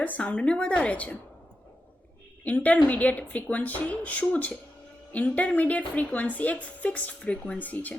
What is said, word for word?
સાઉન્ડને વધારે છે. Intermediate frequency શું છે? ઇન્ટરમીડિયેટ ફ્રીક્વન્સી એક ફિક્સ્ડ ફ્રીક્વન્સી છે.